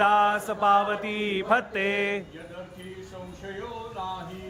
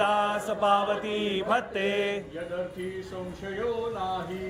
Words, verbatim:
दास पावती भत्ते यदर्थी संशयो नाही